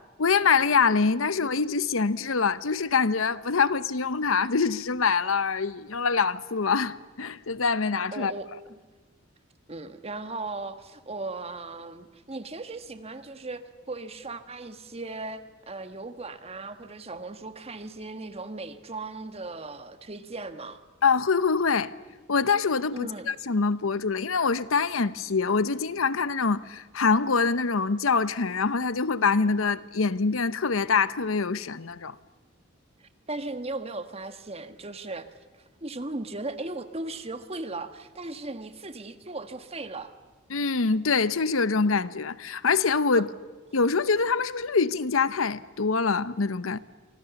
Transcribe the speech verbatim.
我也买了哑铃，但是我一直闲置了，就是感觉不太会去用它，就是只是买了而已，用了两次了，就再也没拿出来过。我嗯，然后我，你平时喜欢就是会刷一些呃油管啊，或者小红书看一些那种美妆的推荐吗？啊，会会会，我但是我都不记得嗯什么博主了，因为我是单眼皮，我就经常看那种韩国的那种教程，然后他就会把你那个眼睛变得特别大，特别有神那种。但是你有没有发现，就是那时候你觉得，哎，我都学会了，但是你自己一做就废了。嗯，对，确实有这种感觉，而且我有时候觉得他们是不是滤镜加太多了那种感。